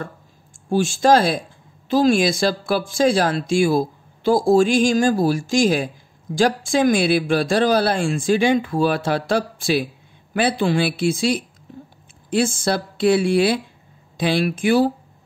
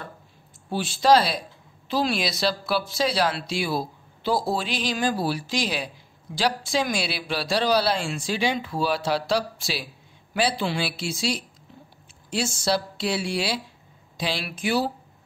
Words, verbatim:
पूछता है, तुम ये सब कब से जानती हो? तो ओरी ही में बोलती है, जब से मेरे ब्रदर वाला इंसिडेंट हुआ था तब से। मैं तुम्हें किसी इस सब के लिए थैंक यू